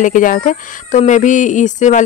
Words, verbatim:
लेके जा रहे थे, तो मैं भी इससे वाले